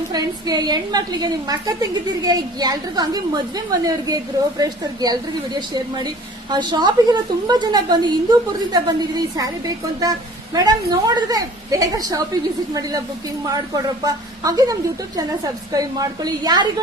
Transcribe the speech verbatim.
ಫ್ರೆಂಡ್ಸ್ಗೆ ಹೆಣ್ಮಕ್ಳಿಗೆ ನಿಮ್ ಅಕ್ಕ ತಂಗಿದಿರಿಗೆ ಎಲ್ರಿಗೂ ಹಂಗೆ ಮದ್ವೆ ಮನೆಯವ್ರಿಗೆ ಗೃಹ ಪ್ರವೇಶದವ್ರಿಗೆ ಎಲ್ರಿಗೂ ವಿಡಿಯೋ ಶೇರ್ ಮಾಡಿ. ಆ ಶಾಪಿಗೆಲ್ಲ ತುಂಬಾ ಜನ ಬಂದು ಹಿಂದೂಪುರದಿಂದ ಬಂದಿದ್ವಿ ಸ್ಯಾರಿ ಬೇಕು ಅಂತ. ಮೇಡಮ್ ನೋಡಿದ್ರೆ ಬೇಗ ಶಾಪಿಗೆ ವಿಸಿಟ್ ಮಾಡಿಲ್ಲ, ಬುಕಿಂಗ್ ಮಾಡ್ಕೊಡ್ರಪ್ಪ. ಹಾಗೆ ನಮ್ ಯೂಟ್ಯೂಬ್ ಚಾನಲ್ ಸಬ್ಸ್ಕ್ರೈಬ್ ಮಾಡ್ಕೊಳ್ಳಿ. ಯಾರಿಗೂ